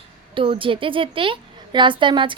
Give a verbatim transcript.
তো যেতে যেতে রাস্তার মাঝখানে